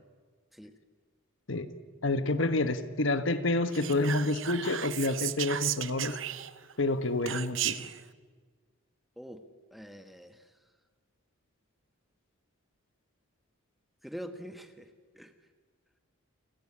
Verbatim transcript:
Sí. Sí. A ver, ¿qué prefieres? ¿Tirarte pedos que todo el mundo Your escuche o life tirarte is pedos just a insonoros, dream. pero que huelen Don't you? muchísimo? Oh, eh, creo que